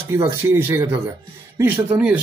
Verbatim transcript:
i vakcini i svega toga. Ništa to nije